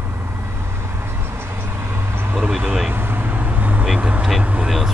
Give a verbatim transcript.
What are we doing? Being content with our